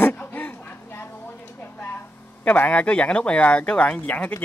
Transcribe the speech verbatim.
Các bạn cứ dặn cái nút này là các bạn dặn cái